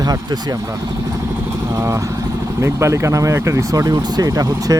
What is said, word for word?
হাঁটতেছি আমরা। মেঘবালিকা নামে একটা রিসর্টে উঠছে। এটা হচ্ছে